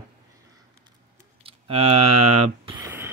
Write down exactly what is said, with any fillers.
Uh,